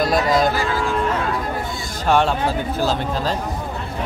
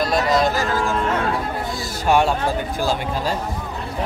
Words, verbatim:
ষাঁড় আমরা দেখছিলাম এখানে